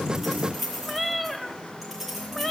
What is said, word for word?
(no speech)